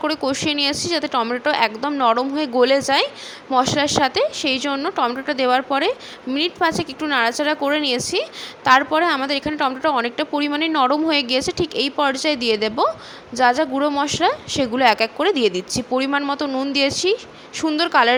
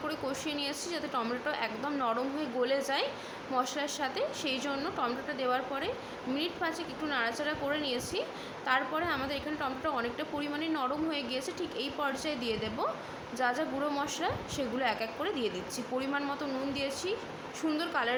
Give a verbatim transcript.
করে কষিয়ে নিয়েছি যাতে টমেটোটা একদম নরম হয়ে গলে যায় মশলার সাথে। সেই জন্য টমেটোটা দেওয়ার পরে মিনিট পাঁচেক একটু নাড়াচাড়া করে নিয়েছি। তারপরে আমাদের এখানে টমেটোটা অনেকটা পরিমাণে নরম হয়ে গিয়েছে। ঠিক এই পর্যায়ে দিয়ে দেব যা যা গুঁড়ো মশলা, সেগুলো এক এক করে দিয়ে দিচ্ছি। পরিমাণ মতো নুন দিয়েছি, সুন্দর কালার